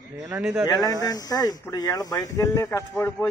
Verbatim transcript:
ఏంటంటే ఇప్పుడు వీళ్ళు బయటకు వెళ్ళి కష్టపడిపోయి